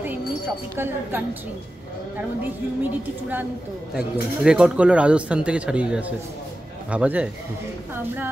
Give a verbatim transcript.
এমনি tropical country, তার মধ্যে হিউমিডিটি চূড়ান্ত, একদম রেকর্ড করলো রাজস্থান থেকে ছাড়িয়ে গেছে, ভাবা যায়। আমরা